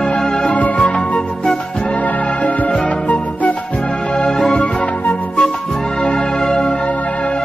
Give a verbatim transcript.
(no speech)